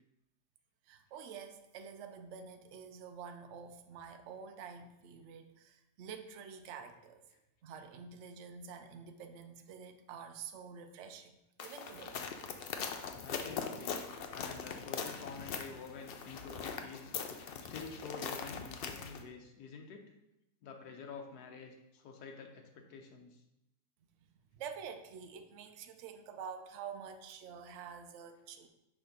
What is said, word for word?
Oh, yes, Elizabeth Bennet is one of my all time favorite literary characters. Her intelligence and independent spirit are so refreshing, even today. I agree. And the social commentary woven into it is still so relevant in so many ways, isn't it? The pressure of marriage, societal expectations. Definitely, it makes you think about how much uh, has uh, changed.